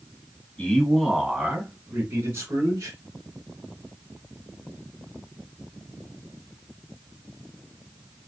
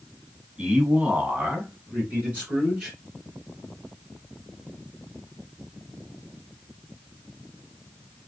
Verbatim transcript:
You are, repeated Scrooge.